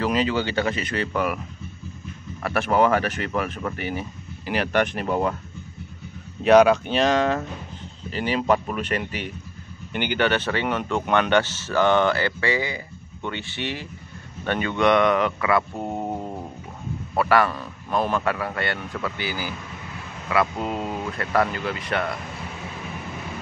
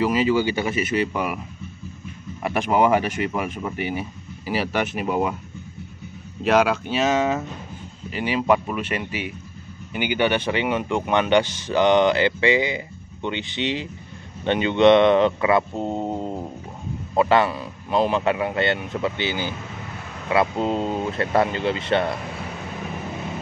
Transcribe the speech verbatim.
Ujungnya juga kita kasih swivel. Atas bawah ada swivel seperti ini. Ini atas, ini bawah. Jaraknya ini empat puluh sentimeter. Ini kita ada sering untuk mandas uh, E P, kurisi, dan juga kerapu otang. Mau makan rangkaian seperti ini. Kerapu setan juga bisa.